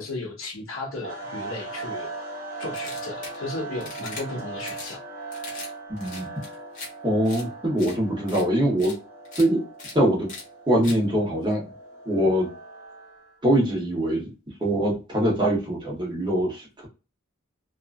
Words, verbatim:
是有其他的鱼类去做选择，就是有蛮多不同的选项。嗯，哦，这个我就不知道，因为我这在我的观念中，好像我都一直以为说它的炸鱼薯条的鱼肉是可